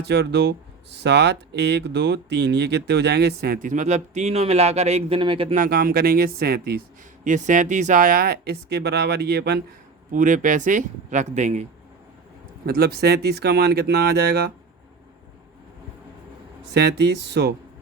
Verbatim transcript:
पाँच और दो सात, एक दो तीन, ये कितने हो जाएंगे सैंतीस। मतलब तीनों मिलाकर एक दिन में कितना काम करेंगे सैंतीस। ये सैंतीस आया है, इसके बराबर ये अपन पूरे पैसे रख देंगे। मतलब सैंतीस का मान कितना आ जाएगा सैंतीस सौ।